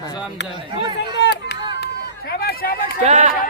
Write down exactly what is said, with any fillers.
क्या